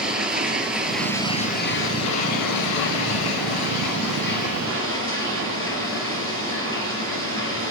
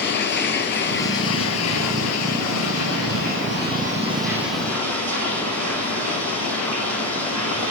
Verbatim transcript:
(no speech)